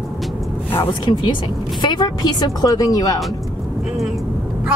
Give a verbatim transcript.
That was confusing. Favorite piece of clothing you own? Mm.